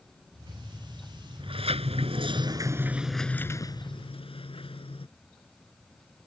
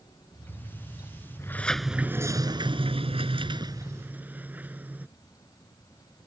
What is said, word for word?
(no speech)